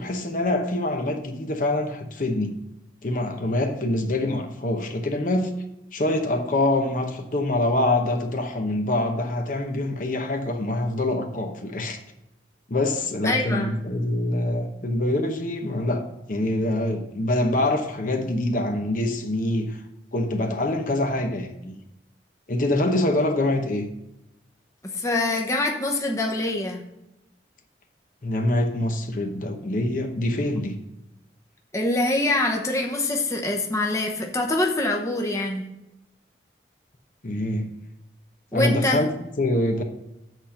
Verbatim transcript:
بحس ان انا في معلومات جديده فعلا هتفيدني، في معلومات بالنسبه لي ما اعرفهاش. لكن الماث شويه ارقام هتحطهم على بعض، هتطرحهم من بعض، هتعمل بيهم اي حاجه، هم هيفضلوا ارقام في الاخر. بس ايوه. لكن ال- في البيولوجي ما- لا يعني ب- بعرف حاجات جديده عن جسمي، كنت بتعلم كذا حاجه يعني. انت دخلتي صيدله في جامعه ايه؟ في جامعة مصر الدولية، جامعه مصر الدوليه دي فين دي؟ اللي هي على طريق مصر الس- اسماعيلية، في- تعتبر في العبور يعني. ايه، انا وانت؟ دخلت